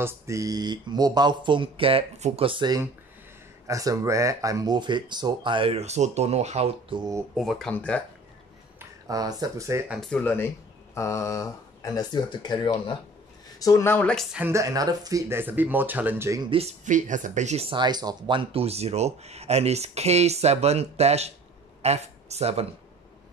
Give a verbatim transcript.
The mobile phone kept focusing as and where I move it, so I also don't know how to overcome that. Uh, sad to say, I'm still learning, uh, and I still have to carry on. Huh? So now let's handle another feed that is a bit more challenging. This feed has a basic size of one two zero and is K seven F seven.